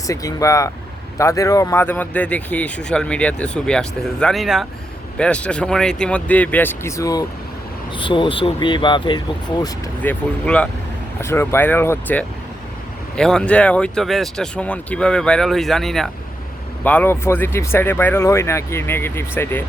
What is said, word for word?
কিংবা তাদেরও মাঝে মধ্যে দেখি সোশ্যাল মিডিয়াতে ছবি আসতেছে। জানি না ব্যারিস্টার সুমনের ইতিমধ্যে বেশ কিছু ছবি বা ফেসবুক পোস্ট যে পোস্টগুলো আসলে ভাইরাল হচ্ছে, এখন যে হয়তো ব্যারিস্টার সুমন কীভাবে ভাইরাল হয় জানি না, ভালো পজিটিভ সাইডে ভাইরাল হয় না কি নেগেটিভ সাইডে।